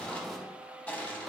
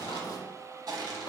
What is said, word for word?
(no speech)